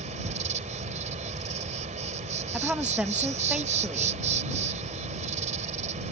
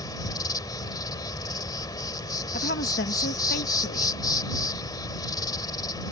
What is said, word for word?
I promised them so faithfully.